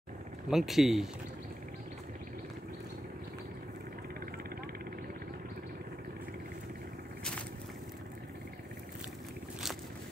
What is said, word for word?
Monkey.